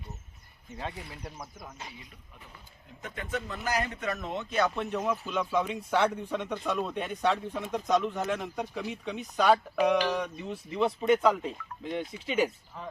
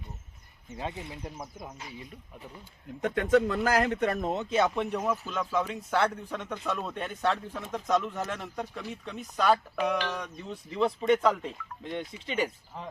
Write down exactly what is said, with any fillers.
ಹೇಗೆ ಮೇಂಟೈನ್ ಮಾಡ್ತೀರೋ हागे येईल अथवा तर त्यांचं म्हणणं आहे मित्रांनो की आपण जेव्हा फुला फ्लावरिंग साठ दिवसानंतर चालू होते आणि साठ दिवसानंतर चालू झाल्यानंतर कमीत कमी साठ दिवस दिवस पुढे चालते म्हणजे सिक्स्टी डेज